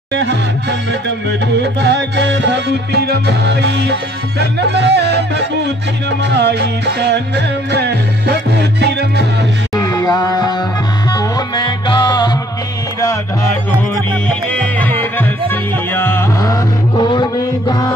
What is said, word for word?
हाथ में डमरू बाजे भभूति रमाई तन में भभूति रमाई तन में भभूति रमाई। कौन गाँव की राधा गोरी रे रसिया कौन गाँव